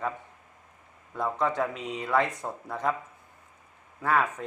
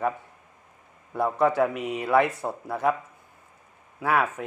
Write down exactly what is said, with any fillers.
ครับเราก็จะมีไลฟ์สดนะครับหน้าเฟ